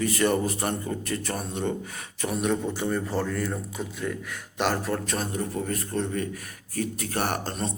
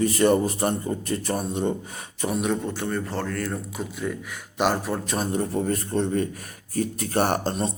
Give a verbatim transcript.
দিশে অবস্থান করছে চন্দ্র। চন্দ্র প্রথমে ভরণী নক্ষত্রে, তারপর চন্দ্র প্রবেশ করবে কৃত্তিকা নক্ষত্রে।